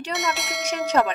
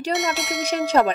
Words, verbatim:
Video notification সবার